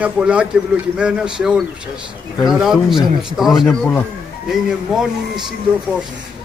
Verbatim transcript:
Πολλά και ευλογημένα σε όλους σας. Η χαρά της Αναστάσεως είναι η μόνιμη σύντροφός σας.